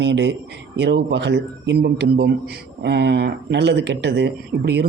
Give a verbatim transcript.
மேடு இரவு பகல் இன்பம் துன்பம் நல்லது கெட்டது இப்படி இருந்து